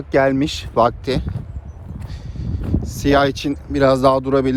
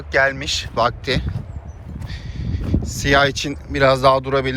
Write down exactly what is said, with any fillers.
Gelmiş vakti. Siyah için biraz daha durabilir.